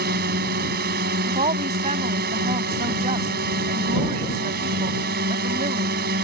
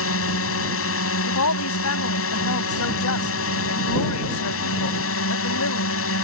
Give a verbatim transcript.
Of all these families that God so just and glorious are people, like the lily,